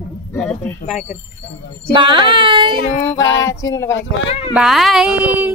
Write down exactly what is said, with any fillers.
bye कर bye bye bye